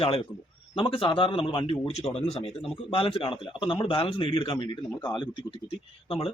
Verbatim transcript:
ആളെ വെക്കുമ്പോൾ നമുക്ക് സാധാരണ നമ്മൾ വണ്ടി ഓടിച്ച് തുടങ്ങുന്ന സമയത്ത് നമുക്ക് ബാലൻസ് കാണത്തില്ല. അപ്പോൾ നമ്മൾ ബാലൻസ് നേടിയെടുക്കാൻ വേണ്ടിയിട്ട് നമ്മൾ കാല് കുത്തി കുത്തി കുത്തി നമ്മൾ